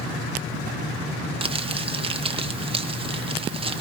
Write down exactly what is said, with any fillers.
(no speech)